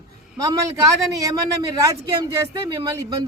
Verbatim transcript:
మమ్మల్ని కాదని ఏమన్నా మీరు రాజకీయం చేస్తే మిమ్మల్ని ఇబ్బంది